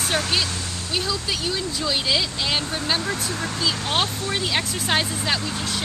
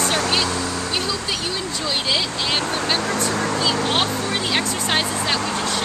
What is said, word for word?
circuit. We hope that you enjoyed it, and remember to repeat all four of the exercises that we just showed.